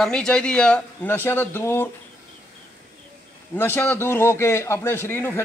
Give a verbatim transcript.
करनी चाहिए है। नशा तो दूर नशा तो दूर होके अपने शरीर में